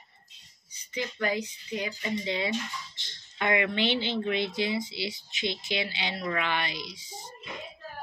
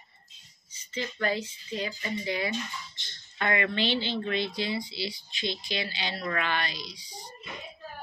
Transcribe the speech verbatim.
step by step, and then our main ingredients is chicken and rice.